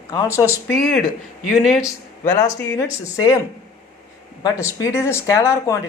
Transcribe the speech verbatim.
Also speed units, velocity units same, but speed is a scalar quantity.